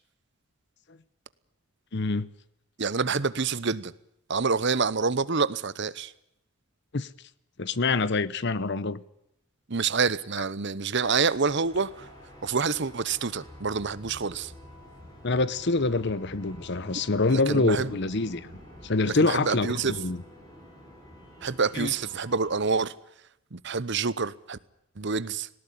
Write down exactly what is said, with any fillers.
امم. يعني انا بحب ابي يوسف جدا، عمل اغنيه مع مروان بابلو، لا ما سمعتهاش. اشمعنى طيب، اشمعنى مروان بابلو؟ مش عارف، ما ما- مش جاي معايا ولا هو. وفي واحد اسمه باتيستوتا برضه ما بحبوش خالص. انا باتيستوتا ده برضو ما بحبوش بصراحه، بس مروان لكن بابلو بحب لذيذ يعني. حضرت لكن له بحب حفله ابي برضو. يوسف. بحب ابي مم. يوسف، بحب ابو الانوار، بحب الجوكر، بحب ويجز.